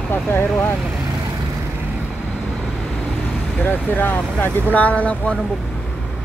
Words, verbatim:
pasaherohan. Sira-sira. Hindi ko lang alam kung anong